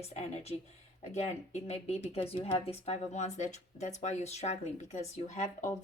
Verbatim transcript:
this energy. Again, it may be because you have this Five of Wands, that that's why you're struggling, because you have all